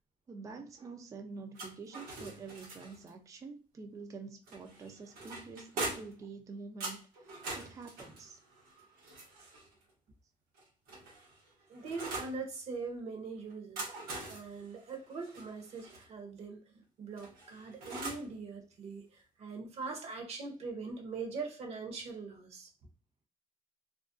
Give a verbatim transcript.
The banks now send notifications for every transaction. People can spot the suspicious activity the moment it happens. These alerts save many users, and a quick message help them block card immediately. And fast action prevent major financial loss.